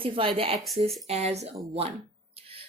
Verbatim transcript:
specify the axis as one.